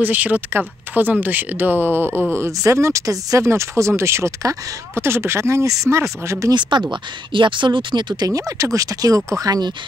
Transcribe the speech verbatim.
Ze środka wchodzą do, do z zewnątrz, te z zewnątrz wchodzą do środka, po to, żeby żadna nie zmarzła, żeby nie spadła. I absolutnie tutaj nie ma czegoś takiego, kochani,